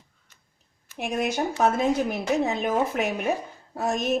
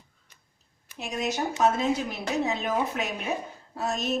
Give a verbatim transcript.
ഏകദേശം പതിനഞ്ച് മിനിറ്റ് ഞാൻ ലോ ഫ്ലെയിമിൽ ഈ